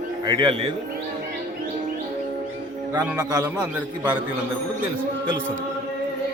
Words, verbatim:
Idea లేదు. రానున్న కాలంలో అందరికీ భారతీయులందరూ కూడా తెలుసు తెలుస్తుంది.